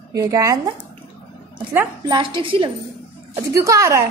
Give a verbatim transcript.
ये क्या है अंदर? मतलब प्लास्टिक सी लग रही है। अच्छा क्यों कहाँ आ रहा है?